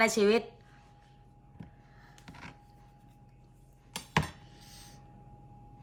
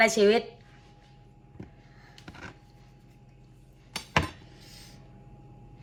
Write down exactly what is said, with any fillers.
ในชีวิต